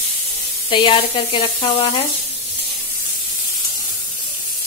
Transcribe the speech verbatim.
तैयार करके रखा हुआ है।